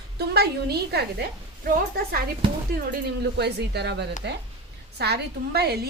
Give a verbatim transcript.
ತುಂಬಾ ಯೂನಿಕ್ ಆಗಿದೆ. Throughout the sari ಪೂರ್ತಿ ನೋಡಿ ನಿಮ್ಗೆ ಲುಕ್ ವೈಸ್ ಈ ತರ ಬರುತ್ತೆ. ಸ್ಯಾರಿ ತುಂಬಾ ಎಲಿ